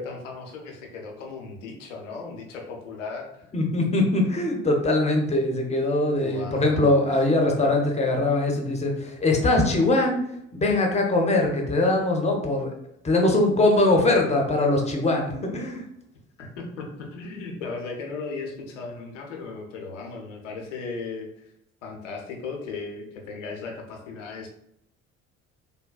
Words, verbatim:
Tan famoso que se quedó como un dicho, ¿no? Un dicho popular. Totalmente, se quedó de, por ejemplo, Guau. había restaurantes que agarraban eso y dicen, ¿estás chihuán? Ven acá a comer, que te damos, ¿no? Por, tenemos un combo de oferta para los chihuán. La verdad que no lo había escuchado nunca, pero, pero vamos, me parece fantástico que, que tengáis la capacidad